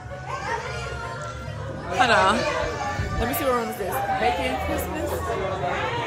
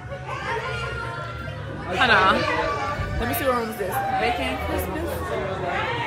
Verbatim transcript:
Hold on. Let me see what room is this. Vacant Christmas?